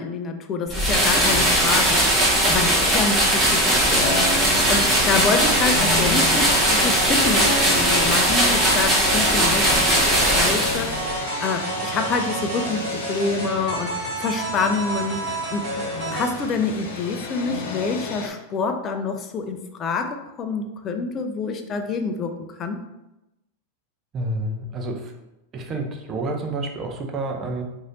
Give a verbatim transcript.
in die Natur, das ist ja gar keine Frage. Aber das ist ja nicht richtig. Und da wollte ich halt als Menschen das Fitness machen. Ich sage, ich bin scheiße. Ich habe halt diese Rückenprobleme und Verspannungen. Und hast du denn eine Idee für mich, welcher Sport dann noch so in Frage kommen könnte, wo ich dagegen wirken kann? Mhm. Also f- ich finde Yoga zum Beispiel auch super. Ähm,